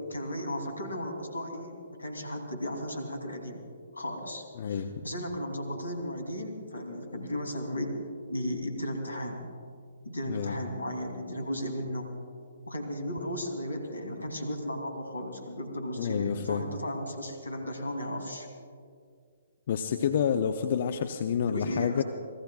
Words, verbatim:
كانوا جاي اه فكرنا من المصنع ايه، ما كانش حد بيعرف يوصل للهات القديمه خالص. ايوه بس احنا كنا مظبطين المعيدين، فكان بيجي مثلا المعيد يدينا امتحان يدينا امتحان معين، يدينا جزء منه، وكان بيبقى وسط غيبات يعني، ما كانش بيطلع معاهم خالص، كان بيفضل وسط ايوه فاهم. الدفعه ما بيوصلش الكلام ده عشان هو ما يعرفش. بس كده لو فضل عشر سنين ولا حاجة